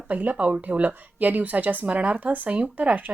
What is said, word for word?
पहिलं पाऊल ठेवलं. या दिवसाच्या स्मरणार्थ संयुक्त राष्ट्र